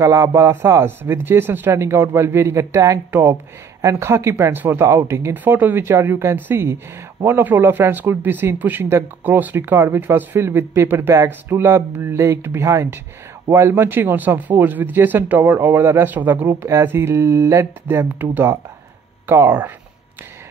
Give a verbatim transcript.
Calabasas, with Jason standing out while wearing a tank top and khaki pants for the outing. In photos which are you can see, one of Lola's friends could be seen pushing the grocery cart which was filled with paper bags Lola lagged behind, while munching on some foods, with Jason towered over the rest of the group as he led them to the car.